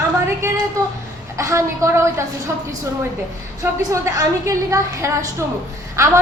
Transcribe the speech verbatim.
আমারে কেনে তো হানি করা হইতাছে সব কিছুর মধ্যে সব কিছুর মধ্যে আমি কে লিগা হেরাষ্টমু আমার